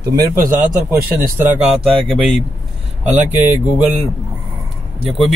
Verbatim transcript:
तो मेरे पास ज़्यादातर क्वेश्चन इस तरह का आता है कि भाई हालांकि गूगल या कोई भी